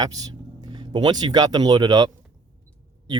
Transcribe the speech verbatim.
apps. But once you've got them loaded up, you